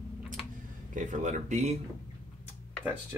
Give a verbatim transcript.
Okay, for letter B, that's just